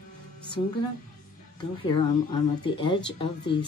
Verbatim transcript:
So I'm gonna go here. I'm, I'm at the edge of the